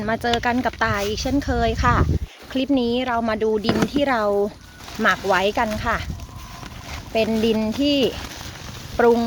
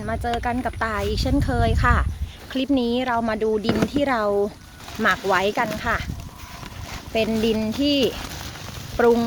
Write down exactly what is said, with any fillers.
มาเจอกันกับตายเช่นเคยค่ะคลิปนี้เรามาดูดินที่เราหมักไว้กันค่ะเป็นดินที่ปรุง